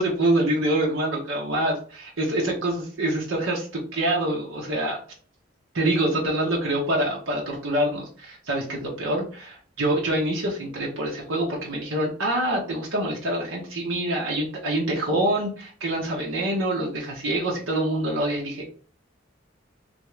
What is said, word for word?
se pudo salir de oro, hermano, jamás. Es- esa cosa es, es estar jastuqueado, o sea, te digo, Satanás lo creó para, para torturarnos. ¿Sabes qué es lo peor? Yo, yo a inicios entré por ese juego porque me dijeron, ah, ¿te gusta molestar a la gente? Sí, mira, hay un, hay un tejón que lanza veneno, los deja ciegos y todo el mundo lo odia. Y dije,